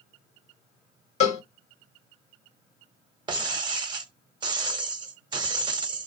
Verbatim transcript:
(no speech)